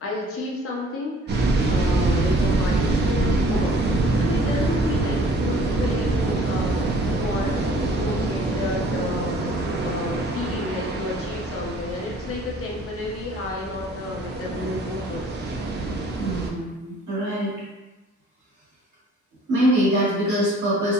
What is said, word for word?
I achieved something uh, like a milestone or so it doesn't feel like very uh, important to get that uh, uh, feel like you achieve something, and it's like a temporary high, not a permanent moment. Hmm. Right. Maybe that's because purpose